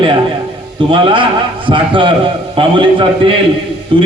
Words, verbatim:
तुम्हाला साखर, पामोलीचा तेल,